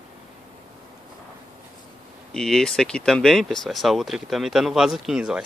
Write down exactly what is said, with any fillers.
E esse aqui também, pessoal, essa outra aqui também está no vaso quinze, ó.